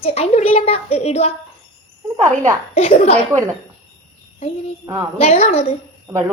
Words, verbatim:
അതിന്റെ ഉള്ളിൽ എന്താ ഇടുക എനിക്കറിയില്ല വെള്ളമാണത്.